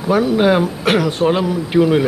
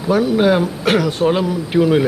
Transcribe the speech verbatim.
One um, solemn tune will